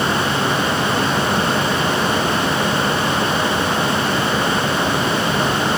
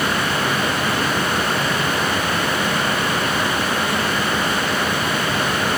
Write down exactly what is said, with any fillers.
(no speech)